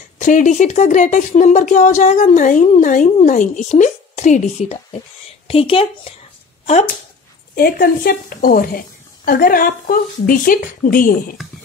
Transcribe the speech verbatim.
Three digit का greatest number क्या हो जाएगा, नाइन नाइन नाइन, इसमें थ्री डिजिट आ गए। ठीक है, अब एक कंसेप्ट और है, अगर आपको डिजिट दिए हैं